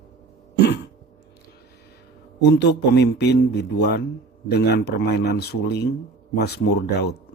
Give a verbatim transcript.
Untuk pemimpin biduan dengan permainan suling, Mazmur Daud.